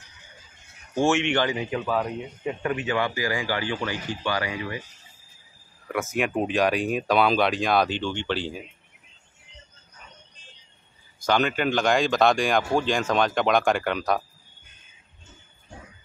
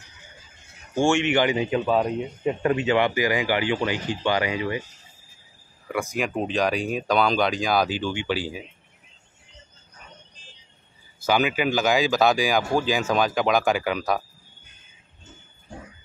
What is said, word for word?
कोई भी गाड़ी नहीं चल पा रही है। ट्रैक्टर भी जवाब दे रहे हैं, गाड़ियों को नहीं खींच पा रहे हैं, जो है रस्सियाँ टूट जा रही हैं, तमाम गाड़ियाँ आधी डूबी पड़ी हैं। सामने टेंट लगाया, बता दें आपको जैन समाज का बड़ा कार्यक्रम था।